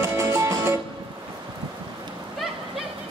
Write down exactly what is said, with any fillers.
(no speech)